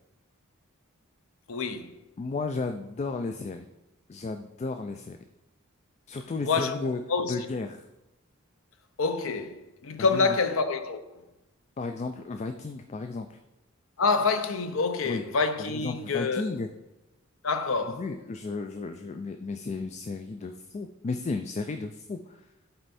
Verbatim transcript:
Oui. Moi, j'adore les séries. J'adore les séries. Surtout les Moi, je séries de, moi de aussi. guerre. Ok. T'as Comme vu? laquelle, par exemple? Par exemple, Viking, par exemple. Ah, Viking, ok. Oui, par exemple, Viking, euh, Viking. T'as d'accord. vu? Je, je, je, mais, mais c'est une série de fous. Mais c'est une série de fous.